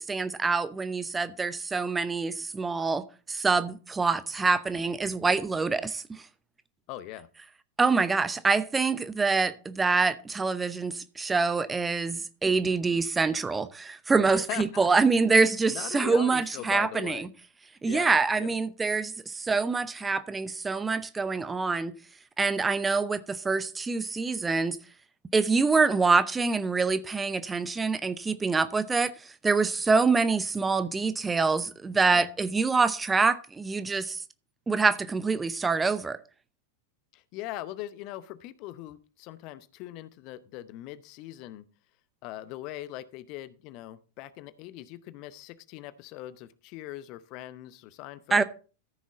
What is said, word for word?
stands out when you said there's so many small subplots happening is White Lotus. Oh, yeah. Oh my gosh, I think that that television s show is A-D-D central for most people. I mean, there's just Not a so reality much show, by the way. happening. Yeah, Yeah, I yeah. mean, there's so much happening, so much going on, and I know with the first two seasons, if you weren't watching and really paying attention and keeping up with it, there was so many small details that if you lost track, you just would have to completely start over. Yeah, well, there's you know, for people who sometimes tune into the the, the mid-season uh, the way like they did, you know, back in the eighties, you could miss sixteen episodes of Cheers or Friends or I Seinfeld